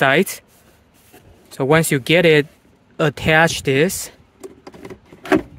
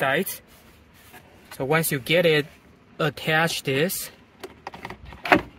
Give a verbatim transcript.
tight. So once you get it, attach this